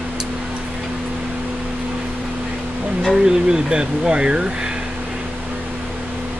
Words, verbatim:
One really, really bad wire.